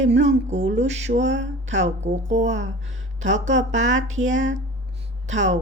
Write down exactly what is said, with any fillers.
em long cú lú xua thầu cú qua thọ có ba thia thầu